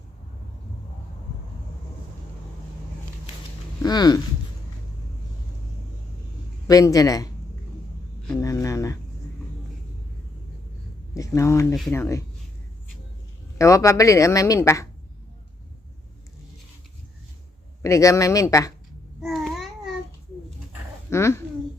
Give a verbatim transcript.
Hmm. Bên trên này. Nè nè nè. ด็กนอนเลยพี่น้องเอ้ยแต่ว่าป้าไปเล่นกับแม่มิ้นปะไปเล่นกับแม่มิ้นปะอืม